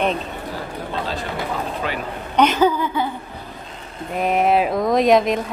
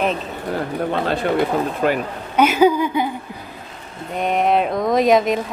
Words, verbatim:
Egg. Uh, the one I showed you from the train. There. Oh, jag vill